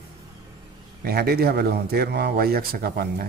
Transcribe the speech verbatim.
මේ හැඩය දිහා බලුවම තේරෙනවා y අක්ෂ කපන්න